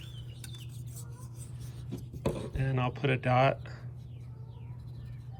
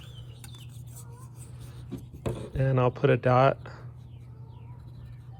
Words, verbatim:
And I'll put a dot